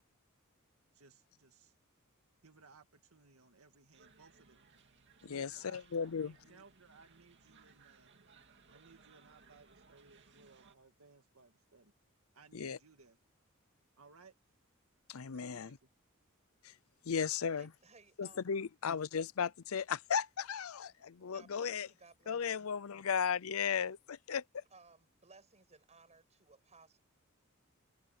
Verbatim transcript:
Just, just give it an opportunity on every hand, both of them. Yes, sir, we'll do. Zelda, I need you in, uh, I need you in our Bible study as well, our advanced Bible study. I need yeah. you there. All right? Amen. Yes, sir. Hey, Sister um, D, I was just about to tell. Well, go ahead. Go ahead, woman of God. Yes. um, blessings and honor to Apostle